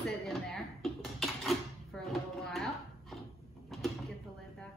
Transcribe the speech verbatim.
sit in there for a little while. Get the lid back